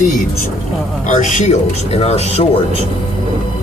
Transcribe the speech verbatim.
Steeds, uh-uh. our shields, and our swords.